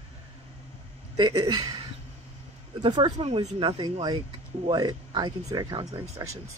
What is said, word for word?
They, the first one was nothing like what I consider counseling sessions